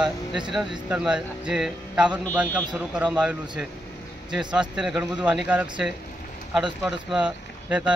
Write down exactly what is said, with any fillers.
Residence વિસ્તારમાં જે ટાવરનું બાંધકામ શરૂ કરવામાં આવેલું છે, જે સ્વાસ્થ્યને ઘણું બધું હાનિકારક છે. આડોશ પાડોશમાં રહેતા